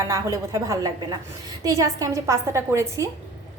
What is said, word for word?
না হলে বোধহয় ভালো লাগবে না। তো এই যে আজকে আমি যে পাস্তাটা করেছি